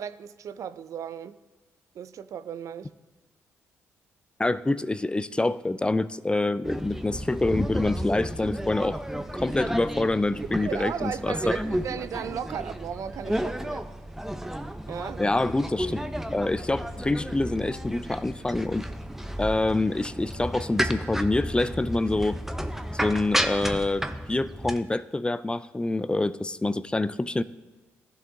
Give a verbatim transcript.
direkt einen Stripper besorgen. Eine Stripperin, meine ich. Ja gut, ich, ich glaube, damit äh, mit einer Stripperin würde man vielleicht seine Freunde auch komplett überfordern, dann springen die direkt ja, ins Wasser. Wenn die dann locker die brauchen, kann ich ja. ja gut, das stimmt. Äh, ich glaube, Trinkspiele sind echt ein guter Anfang und ähm, ich, ich glaube auch so ein bisschen koordiniert. Vielleicht könnte man so, so einen äh, Bierpong-Wettbewerb machen, äh, dass man so kleine Krüppchen